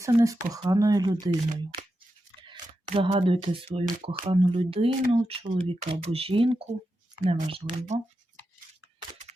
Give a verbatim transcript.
з коханою людиною. Загадуйте свою кохану людину, чоловіка або жінку, неважливо.